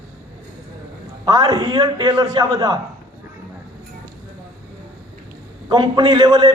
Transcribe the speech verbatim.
આ real Taylor છે. આ બધા કંપની લેવલે